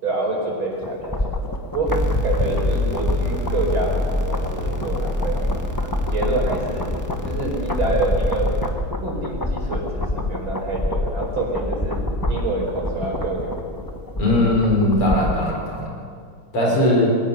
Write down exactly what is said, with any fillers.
对啊，会准备下面。我感觉就是我去各家做咖啡，结论还是就是你只要有一个固定基础的知识，不用到太多，然后重点就是英文口说要够有。嗯，当然当然当然，但是